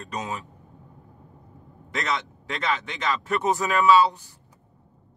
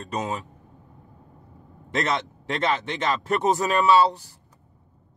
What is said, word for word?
doing. They got they got they got pickles in their mouths.